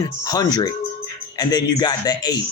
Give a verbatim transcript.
hundred. And then you got the eight.